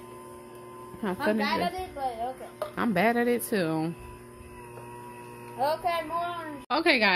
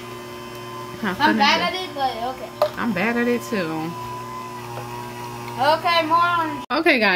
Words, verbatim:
Huh, I'm bad at it, but okay. I'm bad at it too. Okay, more on. Okay, guys.